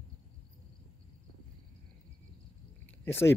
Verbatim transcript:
यसै